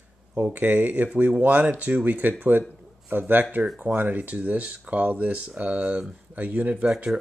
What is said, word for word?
Okay, if we wanted to, we could put a vector quantity to this, call this uh, a unit vector